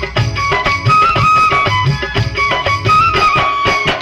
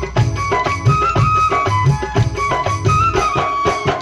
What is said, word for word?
(no speech)